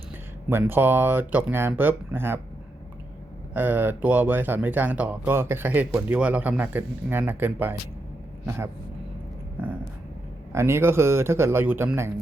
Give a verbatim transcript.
เหมือนพอจบงานปุ๊บนะครับเอ่อตัวบริษัทไม่จ้างต่อก็แค่เหตุผลที่ว่าเราทำหนักเกินงานหนักเกินไปนะครับอ่าอันนี้ก็คือถ้าเกิดเราอยู่ตำแหน่ง